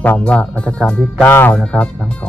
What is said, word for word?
ความว่ารัชกาลที่เก้านะครับทั้งสอง